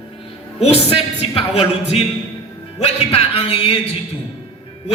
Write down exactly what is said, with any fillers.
Ou ces petites paroles ou dit, ouais qui pas en rien du tout.